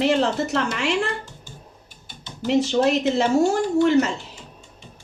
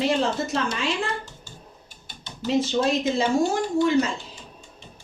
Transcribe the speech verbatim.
هي اللي هتطلع معانا من شويه الليمون والملح.